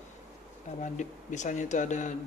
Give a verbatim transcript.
Biasanya itu ada